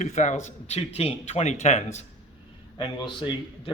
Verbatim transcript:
two thousand, twenty tens, and we'll see